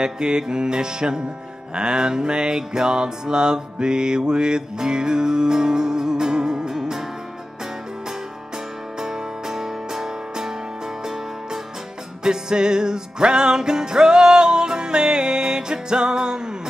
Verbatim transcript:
recognition, and may God's love be with you. This is ground control to Major Tom.